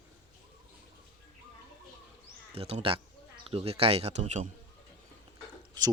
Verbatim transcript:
เดี๋ยวต้องดักดูใกล้ๆครับท่านผู้ชม